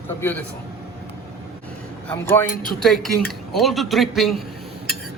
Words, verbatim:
So beautiful. I'm going to taking all the dripping